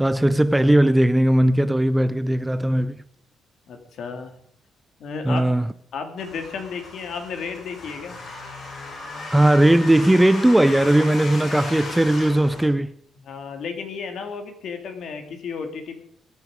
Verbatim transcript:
तो आज फिर से पहली वाली देखने का मन किया तो वही बैठ के देख रहा था मैं भी। अच्छा। अ, आप हाँ। आपने दृश्यम देखी है, आपने रेड देखी है क्या? हाँ रेड देखी, रेड टू आई यार अभी, मैंने सुना काफी अच्छे रिव्यूज हैं उसके भी। हाँ लेकिन ये है ना, वो अभी थिएटर में है, किसी ओटीटी